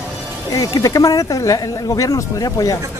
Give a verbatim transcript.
Eh, ¿De qué manera el, el gobierno nos podría apoyar?